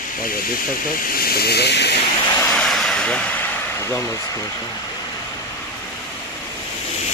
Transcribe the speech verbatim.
Olha, deixa cá, tá ligado? Já, já, mas